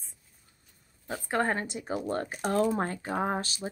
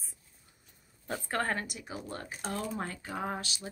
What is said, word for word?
Let's go ahead and take a look. Oh my gosh, look